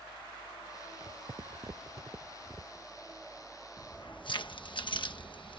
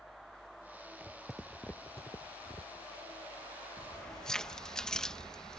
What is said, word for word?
(no speech)